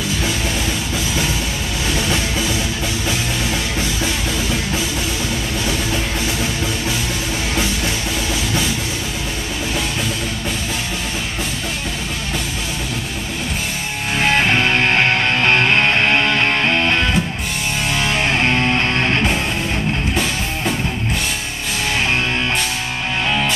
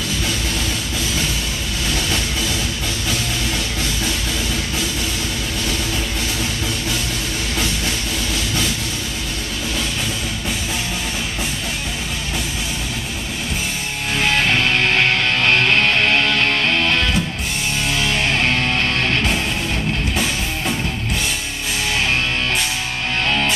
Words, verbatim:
(no speech)